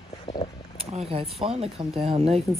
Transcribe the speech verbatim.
Okay, it's finally come down. Now you can